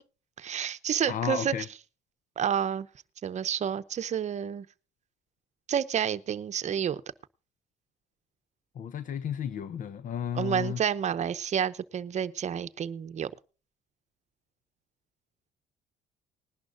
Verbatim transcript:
就是可哦是，OK，呃，怎么说，就是在家一定是有的。我在家一定是有的。我们呃，在马来西亚这边在家一定有。